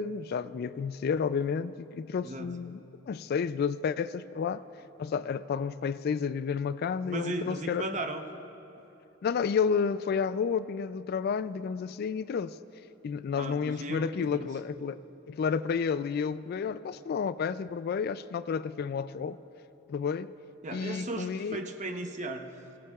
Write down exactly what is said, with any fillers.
já devia conhecer, obviamente, e, e trouxe umas seis, doze peças para lá. Nós estávamos para aí seis a viver numa casa. Mas e trouxe que mandaram? Não, não, e ele foi à rua, vinha do trabalho, digamos assim, e trouxe. E nós não, não íamos comer aquilo, aquilo, aquilo, aquilo era para ele, e eu peguei, olha, posso comer uma peça, e provei, acho que na altura até foi um hot roll, provei. Yeah, e esses são os perfeitos para iniciar.